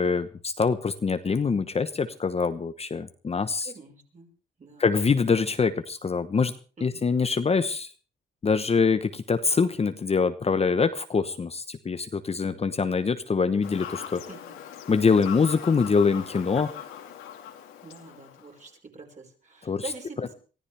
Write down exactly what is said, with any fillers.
Э, стало просто неотъемлемой частью, я бы сказал бы, вообще, нас, Конечно, да. как вида даже человека, я бы сказал. Может, если я Мгм. не ошибаюсь, даже какие-то отсылки на это дело отправляли, да, к в космос? Типа, если кто-то из инопланетян найдет, чтобы они видели то, что Действительно. мы делаем музыку, мы делаем кино. Да, да, творческий процесс. Да, Творческий действительно. проц